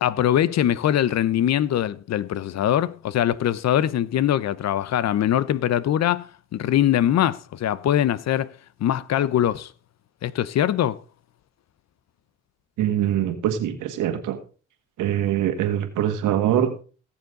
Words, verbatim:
aproveche mejor el rendimiento del, del procesador. O sea, los procesadores entiendo que al trabajar a menor temperatura rinden más. O sea, pueden hacer más cálculos. ¿Esto es cierto? Mm, pues sí, es cierto. Eh, el procesador